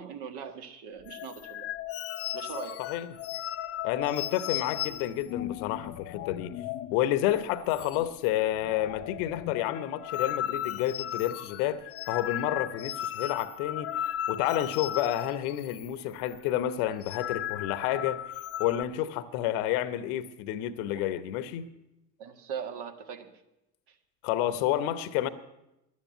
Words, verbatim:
انه اللاعب مش مش ناضج ولا ولا شو رايك؟ صحيح. انا متفق معاك جدا جدا بصراحه في الحته دي، ولذلك حتى خلاص آه، ما تيجي نحضر يا عم ماتش ريال مدريد الجاي ضد ريال سوسيداد، اهو بالمره فينيسيوس هيلعب تاني، وتعالى نشوف بقى هل هينهي الموسم حاجه كده مثلا بهاتريك ولا حاجه، ولا نشوف حتى هيعمل ايه في دنيته اللي جايه دي. ماشي ان شاء الله اتفقنا. خلاص، هو الماتش كمان